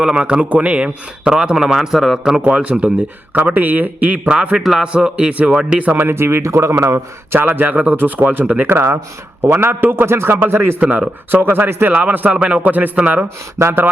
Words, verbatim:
మనం కనుక్కొని తర్వాత మనం ఆన్సర్ కనుక్కోవాల్సి ఉంటుంది. కాబట్టి ఈ ప్రాఫిట్ లాస్, ఈ వడ్డీ సంబంధించి వీటికి కూడా మనం చాలా జాగ్రత్తగా చూసుకోవాల్సి ఉంటుంది. ఇక్కడ one or two questions compulsory ఇస్తున్నారు. సో ఒకసారి ఇస్తే లాభ నష్టాల పైన ఒక క్వశ్చన్ ఇస్తున్నారు, దాని తర్వాత